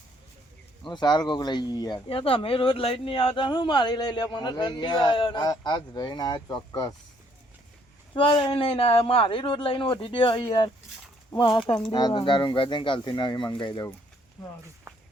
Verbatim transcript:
હું સાર કોક લઈ ગઈ યાર. યાર તમે રોજ લાઈટ નહીં આવતા હું મારી લઈ લે મને ઠંડી આવ્યો ને આજ રહીને આ ચોક્કસ ચાલ નહીં ના મારી રોજ લઈને વધી દે યાર માં ઠંડી આ તો દારૂ ગદન કાલથી નવી મંગાઈ દઉં. સારું